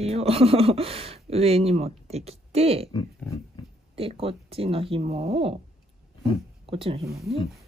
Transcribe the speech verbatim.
を上に持ってきて、うんうん、でこっちの紐を、うん、こっちの紐ね、うん、